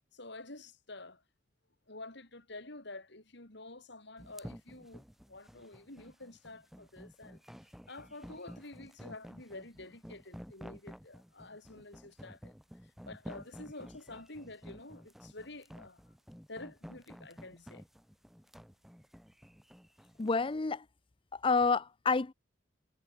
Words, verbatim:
So I just uh, wanted to tell you that if you know someone, or if you want to, even you can start for this. And uh, for two or three weeks, you have to be very dedicated. You need it uh, as soon as you start it. But uh, this is also something that, you know, it's very uh, therapeutic, I can say. Well, uh, I